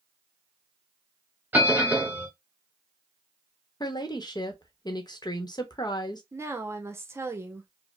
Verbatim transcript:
Her ladyship, in extreme surprise, "Now I must tell you."